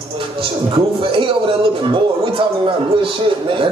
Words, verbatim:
Goofy, he over there looking bored. We talking about good shit, man.